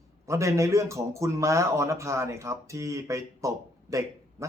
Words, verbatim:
ประเด็นในเรื่องของคุณม้าออนภาเนี่ยครับที่ไปตบเด็กนั